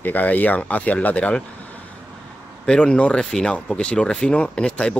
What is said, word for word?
que caían hacia el lateral, pero no refinado, porque si lo refino en esta época